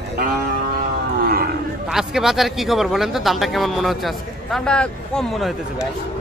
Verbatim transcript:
আজকে বাজারে কি খবর বলেন তো, দামটা কেমন মনে হচ্ছে আজকে? দামটা কম মনে হইতেছে ভাই।